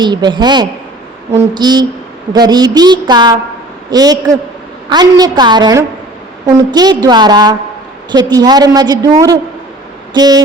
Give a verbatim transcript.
गरीब हैं। उनकी गरीबी का एक अन्य कारण उनके द्वारा खेतिहर मजदूर के